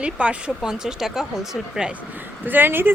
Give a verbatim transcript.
পাঁচশো পঞ্চাশ টাকা হোলসেল প্রাইস। তো যারা নিতে